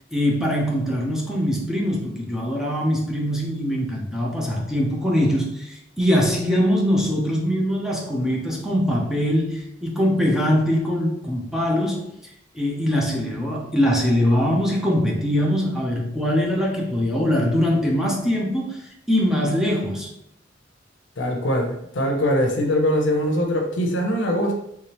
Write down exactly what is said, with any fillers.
eh, para encontrarnos con mis primos, porque yo adoraba a mis primos y, y me encantaba pasar tiempo con ellos. Y hacíamos nosotros mismos las cometas con papel y con pegante y con, con palos, eh, y, las eleva, y las elevábamos y competíamos a ver cuál era la que podía volar durante más tiempo y más lejos. Tal cual, tal cual, así tal cual lo hacemos nosotros. Quizás no en agosto,